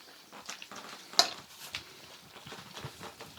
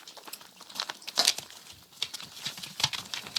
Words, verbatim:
(no speech)